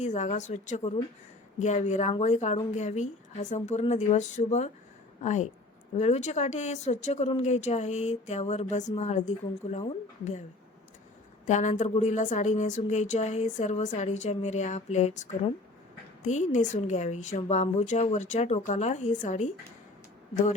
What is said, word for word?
ही जागा स्वच्छ करून घ्यावी, रांगोळी काढून घ्यावी. हा संपूर्ण दिवस शुभ आहे. वेळूची काठी स्वच्छ करून घ्यायची आहे, त्यावर भस्म हळदी कुंकू लावून घ्यावे. त्यानंतर गुढीला साडी नेसून घ्यायची आहे. सर्व साडीच्या मिऱ्या प्लेट्स करून ती नेसून घ्यावी. बांबूच्या वरच्या टोकाला ही साडी दोऱ्या